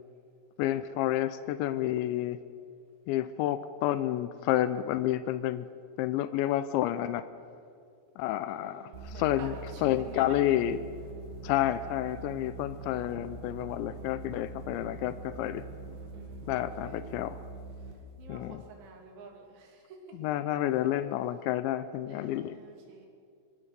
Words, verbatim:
rainforest ก็จะมีมีพวกต้นเฟิร์นมันมีเป็นเป็นเป็นเรียกว่าโซนอะไรนะอ่าเฟิร์นเฟิร์นกาเล่ใช่ใช่จะมีต้นเฟิร์นเต็มไปหมดเลยก็คือเดินเข้าไปแล้วก็ก็สวยดีน่าน่าไปเที่ยวนี่มันโฆษณาหรือเปล่าน่าน่าไปเดินเล่นออกกำลังกายได้เป็นงานอดิเรก